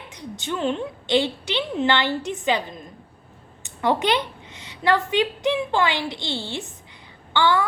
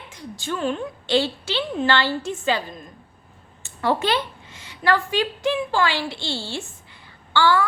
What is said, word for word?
June eighteen ninety-seven. Okay. Now, fifteenth point is